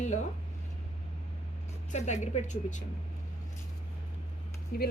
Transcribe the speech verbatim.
లో సార్ దగ్గర పెట్టి చూపించండి.